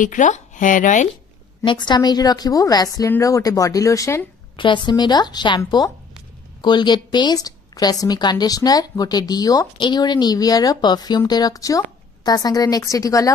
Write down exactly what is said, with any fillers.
hair oil next आम ये रखिबु Vaseline रो गोटे बॉडी लोशन ट्रेसेमी रो shampoo Colgate paste TRESemmé conditioner गोटे डीओ एडी गोटे निविया रो परफ्यूम टे रखछु ता संगे नेक्स्ट एटी गला